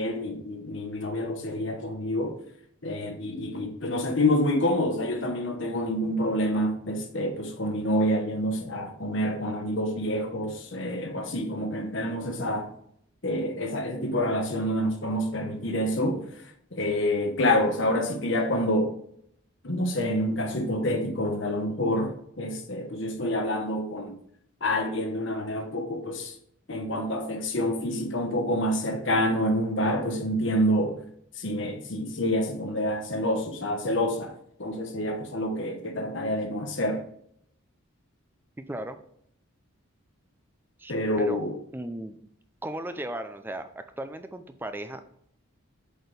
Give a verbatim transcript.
y mi, mi novia lo sería conmigo, eh, y, y, y pues nos sentimos muy cómodos. O sea, yo también no tengo ningún problema este, pues, con mi novia yéndose a comer con amigos viejos eh, o así, como que tenemos esa, eh, esa, ese tipo de relación donde nos podemos permitir eso. Eh, claro, o sea, ahora sí que ya cuando, no sé, en un caso hipotético donde a lo mejor este, pues yo estoy hablando con alguien de una manera un poco, pues, en cuanto a afección física, un poco más cercano en un bar, pues entiendo si, me, si, si ella se pondrá celoso, o sea, celosa. Entonces sería pues algo que, que trataría de no hacer. Sí, claro. Pero Pero, mm, ¿cómo lo llevaron? O sea, actualmente con tu pareja,